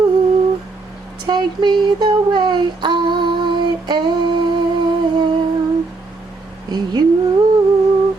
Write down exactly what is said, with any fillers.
Take me the way I am. You